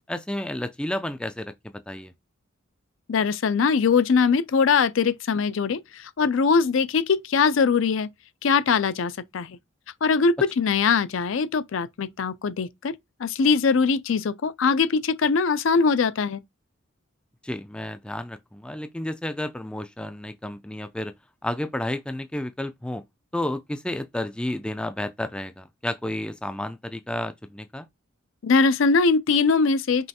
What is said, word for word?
ऐसे में लचीलापन कैसे रखें बताइए? दरअसल ना योजना में थोड़ा अतिरिक्त समय जोड़ें और रोज देखें कि क्या जरूरी है, क्या टाला जा सकता है। और अगर कुछ अच्छा। नया आ जाए तो प्राथमिकताओं को देखकर असली जरूरी चीजों को आगे पीछे करना आसान हो जाता है। जी, मैं ध्यान रखूँगा। लेकिन जैसे अगर प्रमोशन, नई कंपनी या फिर आगे पढ़ाई करने के विकल्प हों, तो किसे तरजीह देना बेहतर रहेगा? क्या कोई सामान्य तरीका चुनने का? दरअसल ना इन तीनों में से